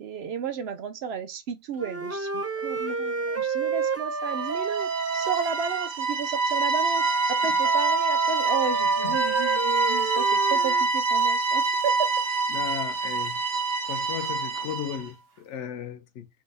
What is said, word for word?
Et et moi, j'ai ma grande sœur, elle suit tout, elle. Et je dis: «Mais comment?» Je dis: «Mais laisse-moi ça». Elle me dit: «Mais non, sors la balance parce qu'il faut sortir la balance. Après, il faut parer, après» oh, j'ai dit: «Oui, oui, oui, oui, oui, ça, c'est trop compliqué pour moi, ça». Non, eh, franchement, ça, c'est trop drôle, heu, truc.